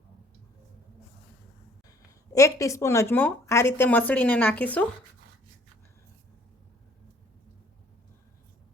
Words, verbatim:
એક ટીસ્પૂન અજમો આ રીતે મસળીને નાખીશું.